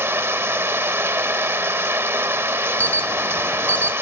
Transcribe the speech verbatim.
(no speech)